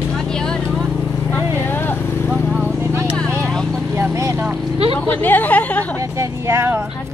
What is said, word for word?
พักเยอะเนาะพักเยอะต้องเอาแม่แม่เอาคนเดียวแม่เนาะเอาคนเดียวแม่ใจเดียว